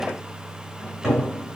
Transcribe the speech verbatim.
(no speech)